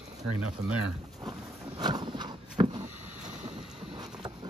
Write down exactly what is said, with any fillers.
There ain't nothing there.